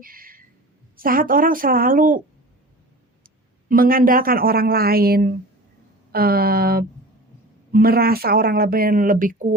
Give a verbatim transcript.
Saat orang selalu mengandalkan orang lain, uh, merasa orang lain lebih kuat,